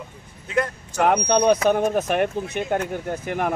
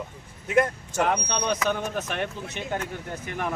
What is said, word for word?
ठीक आहे. काम चालू असताना जर का साहेब तुमचे कार्यकर्ते असते ना